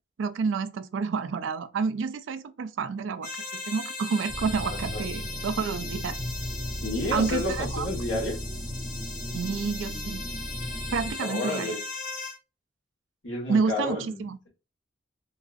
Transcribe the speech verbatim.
Creo que no está sobrevalorado. A mí yo sí soy superfan del aguacate, tengo que comer con aguacate todos los días. ¿Sí? Aunque ¿Usted lo suene consumes diario? Sí, yo sí, prácticamente Órale. diario. ¿Y es Me muy gusta caro el muchísimo.